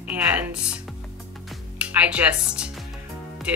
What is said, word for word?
and I just